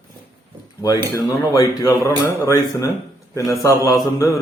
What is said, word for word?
White എന്ന് പറഞ്ഞാൽ white കളറാണ് റൈസിന്. പിന്നെ സർലാസ് ഉണ്ട്,